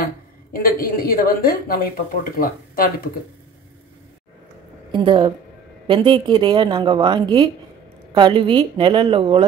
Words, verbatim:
இந்த இதை வந்து நம்ம இப்போ போட்டுக்கலாம் தாளிப்புக்கு. இந்த வெந்தயக்கீரையை நாங்கள் வாங்கி கழுவி நிழலில் உல